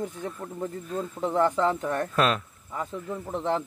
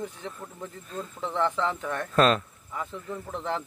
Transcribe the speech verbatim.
वर्षाच्या पोटमध्ये दोन फुटाचा असा अंतर आहे, असं दोन फुटाचा अंतर